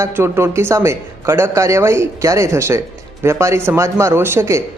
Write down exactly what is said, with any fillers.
ચોરટોળકી સામે કડક કાર્યવાહી ક્યારે થશે? વેપારી સમાજમાં રોષ છે કે